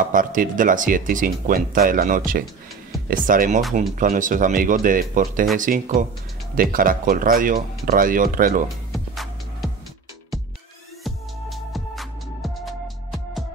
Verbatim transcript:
A partir de las siete y cincuenta de la noche estaremos junto a nuestros amigos de Deportes G cinco, de Caracol Radio, Radio Reloj.